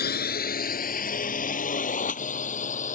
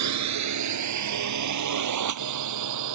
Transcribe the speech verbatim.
(no speech)